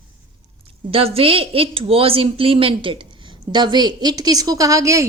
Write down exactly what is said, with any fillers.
the way it was implemented, the way it किसको कहा गया,